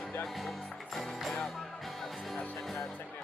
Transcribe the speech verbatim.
Daqui a pouco,